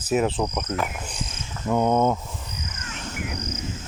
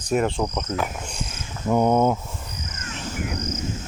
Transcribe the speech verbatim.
Sera soppa qui. No.